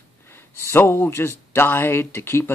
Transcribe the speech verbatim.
Soldiers died to keep